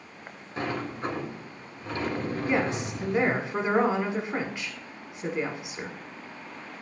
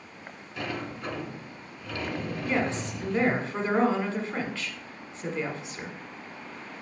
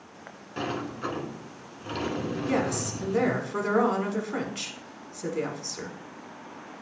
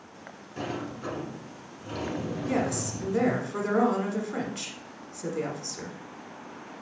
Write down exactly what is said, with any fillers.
"Yes, and there, further on, are the French," said the officer.